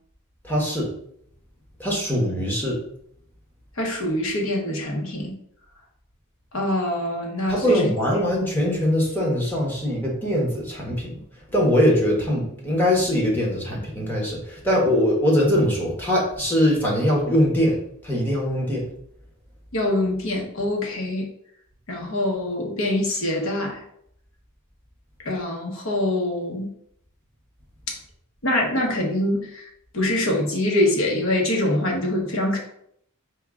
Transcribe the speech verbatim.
它是，它属于是，它属于是电子产品。呃，那它不能随身完完全全的算得上是一个电子产品，但我也觉得它应该是一个电子产品，应该是，但我我只能这么说，它是反正要用电，它一定要用电。要用电，OK，然后便于携带，然后那那肯定不是手机这些，因为这种的话你就会非常